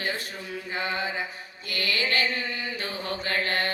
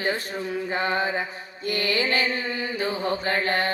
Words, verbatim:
ಶೃಂಗಾರ ಏನೆಂದು ಹೊಗಳ